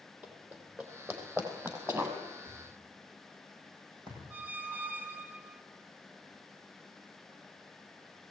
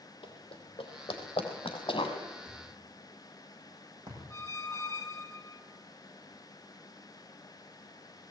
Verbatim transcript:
(no speech)